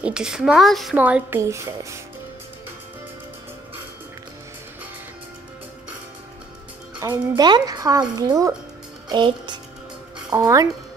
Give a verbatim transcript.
into small small pieces. And then hot glue it on